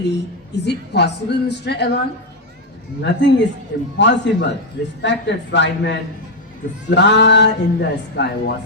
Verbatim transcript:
Is it possible, Mister Evan? Nothing is impossible, respected Friedman. To fly in the sky was